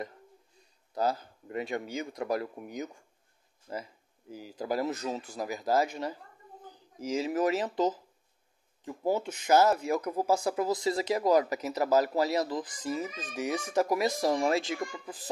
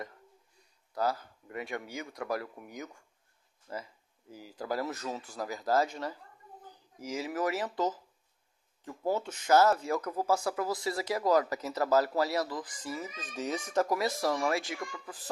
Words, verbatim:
tá? Um grande amigo, trabalhou comigo, né? E trabalhamos juntos, na verdade, né? E ele me orientou que o ponto-chave é o que eu vou passar para vocês aqui agora, para quem trabalha com um alinhador simples desse e está começando, não é dica para profissional.